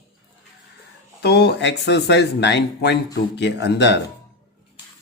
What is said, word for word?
तो exercise nine point two के अंदर